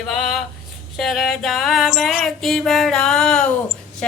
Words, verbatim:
शरदा भक्ति बढ़ाओ।